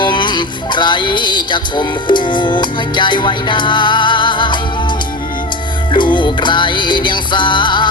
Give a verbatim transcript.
ใครจะข่มขู่ให้ใจไว้ได้ลูกไรเดียงสา